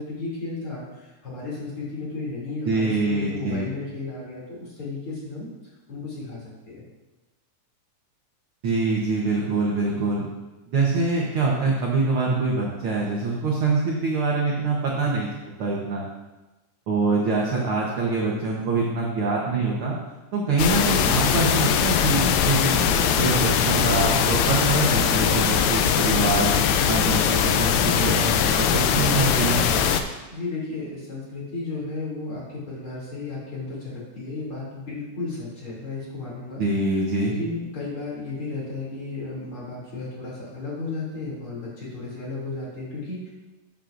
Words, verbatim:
तो ये खेल था, हमारे संस्कृति में तो ये नहीं है, हमारे समय में तो जी, मोबाइल जी। में खेल आ गया, तो उस तरीके से हम उनको सिखा सकते हैं। जी, जी, बिल्कुल, बिल्कुल। जैसे क्या होता है कभी-कभार कोई बच्चा है जैसे उसको संस्कृति के बारे में इतना पता नहीं होता इतना, और जैसे आजकल के बच्चे हैं उनको भी इतना ज्ञात नहीं होता। तो कहीं न कहीं आपको ऐसा लगता है कि जैसे जो बच्चा अगर आप परंपरा सीखने को जैसे परिवार में सिखाना चाहते हैं कि संस्कृति रखनी चाहिए, तो उसके लिए आप क्या जी देखिए, संस्कृति जो है वो आपके परिवार से ही आपके अंदर झलकती है, ये बात बिल्कुल सच है, मैं इसको मानूँगा। जी, जी। लेकिन कई बार ये भी रहता है कि अ, माँ-बाप जो है थोड़ा-सा अलग हो जाते हैं और बच्चे थोड़े-से अलग हो जाते हैं क्योंकि